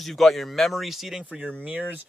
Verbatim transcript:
You've got your memory seating for your mirrors,